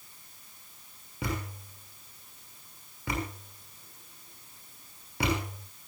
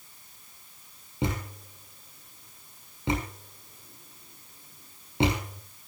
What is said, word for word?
(no speech)